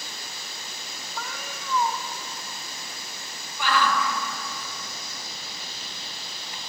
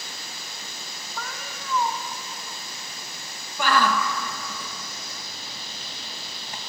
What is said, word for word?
Fuck!